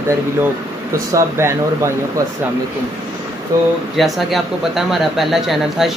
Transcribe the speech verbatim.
इधर भी लोग, तो सब बहनों और भाइयों को अस्सलाम वालेकुम। तो जैसा कि आपको पता है हमारा पहला चैनल था